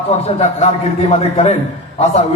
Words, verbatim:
वर्षाच्या कारकिर्दीमध्ये करेन असा